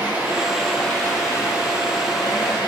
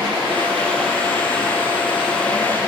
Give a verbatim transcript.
(no speech)